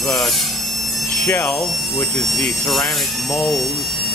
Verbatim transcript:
The shell, which is the ceramic mold